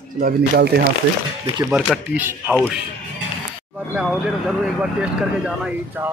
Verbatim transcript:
चलो अभी निकालते हैं यहाँ से। देखिए बरकत टी हाउस, बाद में आओगे तो जरूर एक बार टेस्ट करके जाना ही चाह